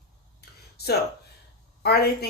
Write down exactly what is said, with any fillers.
So, are they